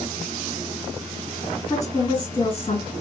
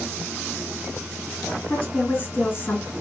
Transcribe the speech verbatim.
But there was still something.